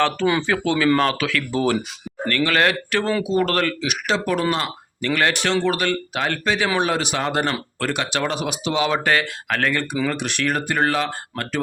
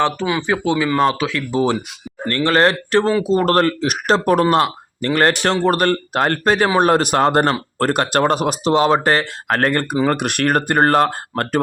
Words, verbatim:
തുൻഫിഖു മിമ്മാ തുഹിബ്ബൂൻ, നിങ്ങൾ ഏറ്റവും കൂടുതൽ ഇഷ്ടപ്പെടുന്ന, നിങ്ങൾ ഏറ്റവും കൂടുതൽ താല്പര്യമുള്ള ഒരു സാധനം, ഒരു കച്ചവട വസ്തുവാവട്ടെ അല്ലെങ്കിൽ നിങ്ങൾ കൃഷിയിടത്തിലുള്ള മറ്റു